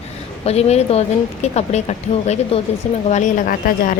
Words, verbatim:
और जो मेरे दो दिन के कपड़े इकट्ठे हो गए थे, दो दिन से मैं ग्वालियर लगातार जा रही